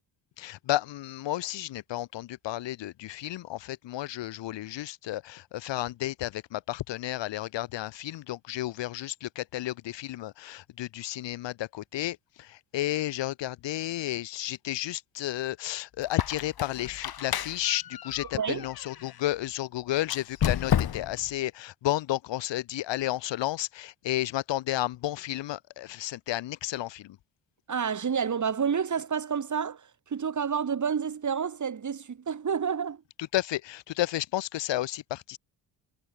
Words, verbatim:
Bah, mmh, moi aussi, je n'ai pas entendu parler de du film. En fait, moi, je je voulais juste, heu heu, faire un date avec ma partenaire, aller regarder un film, donc j'ai ouvert juste le catalogue des films de du cinéma d'à côté et j'ai regardé et j'étais juste, heu heu, attiré par les fi l'affiche. Du coup, j'ai tapé le Oui. nom sur Google sur Google, j'ai vu que la note était assez bonne, donc on s'est dit: «Allez, on se lance» et je m'attendais à un bon film. Heu, c'était un excellent film. Ah, génial. Bon, bah, vaut mieux que ça se passe comme ça, plutôt qu'avoir de bonnes espérances et être déçu. Tout à fait, tout à fait. Je pense que ça a aussi participé